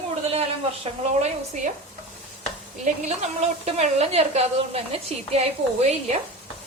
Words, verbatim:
കൂടുതൽ കാലം വർഷങ്ങളോളം യൂസ് ചെയ്യാം. ഇല്ലെങ്കിലും നമ്മൾ ഒട്ടും വെള്ളം ചേർക്കാത്തത് കൊണ്ട് തന്നെ ചീത്തയായി പോവുകയില്ല.